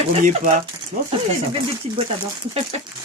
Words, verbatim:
Premier pas. Non, c'est très sympa. Des petites boîtes à bord.